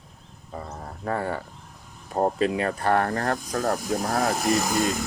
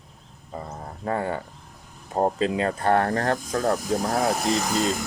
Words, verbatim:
น่าจะพอเป็นแนวทางนะครับสำหรับ Yamaha จี ที